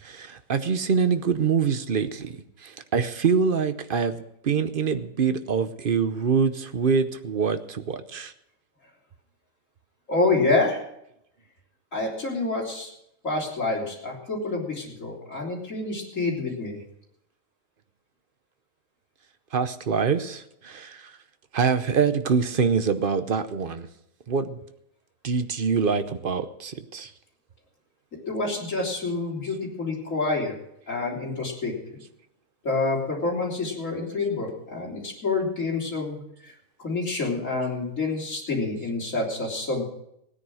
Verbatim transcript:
Have you seen any good movies lately? I feel like I've been in a bit of a rut with what to watch. Oh, yeah? I actually watched Past Lives a couple of weeks ago, and it really stayed with me. Past lives? I have heard good things about that one. What did you like about it? It was just so beautifully quiet and introspective. The performances were incredible and explored themes of connection and destiny in such a subtle